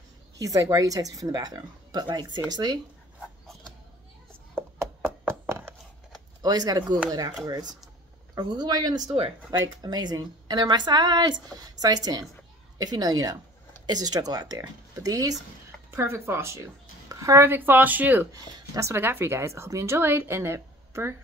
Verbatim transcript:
He's like, why are you texting me from the bathroom? But like, seriously? Always got to Google it afterwards. Or Google while you're in the store. Like, amazing. And they're my size. Size ten. If you know, you know. It's a struggle out there. But these, perfect fall shoe. Perfect fall shoe. That's what I got for you guys. I hope you enjoyed. And never